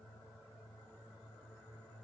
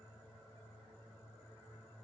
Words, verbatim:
(no speech)